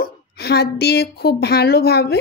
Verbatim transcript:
হাত দিয়ে খুব ভালোভাবে